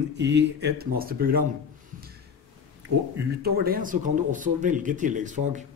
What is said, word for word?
i et masterprogram. Og utover det så kan du også velge tilleggsfag.